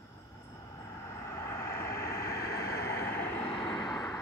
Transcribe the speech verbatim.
(no speech)